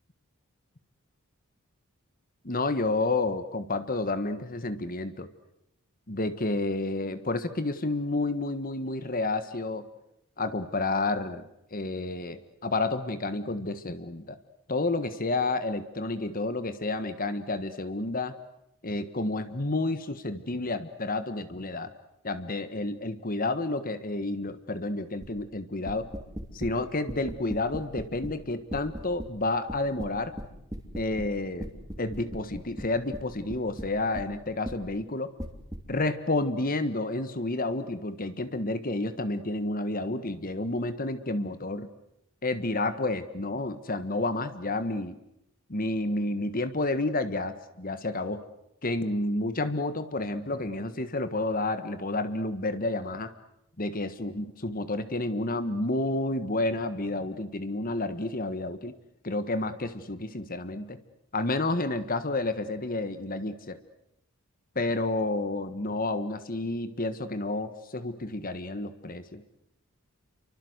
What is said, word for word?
No, yo comparto totalmente ese sentimiento de que, por eso es que yo soy muy, muy, muy, muy reacio a comprar eh, aparatos mecánicos de segunda. Todo lo que sea electrónica y todo lo que sea mecánica de segunda, eh, como es muy susceptible al trato que tú le das. Ya, de- el, el cuidado y lo que, eh, y lo- perdón, yo que el, que el cuidado, sino que del cuidado depende qué tanto va a demorar eh, el dispositivo, sea el dispositivo, sea en este caso el vehículo, respondiendo en su vida útil, porque hay que entender que ellos también tienen una vida útil. Llega un momento en el que el motor eh, dirá, pues, no, o sea, no va más, ya mi, mi, mi, mi tiempo de vida ya, ya se acabó. Que en muchas motos, por ejemplo, que en eso sí se lo puedo dar, le puedo dar luz verde a Yamaha, de que sus sus motores tienen una muy buena vida útil, tienen una larguísima vida útil, creo que más que Suzuki, sinceramente, al menos en el caso del F Z y, y la Gixxer, pero no, aún así pienso que no se justificarían los precios.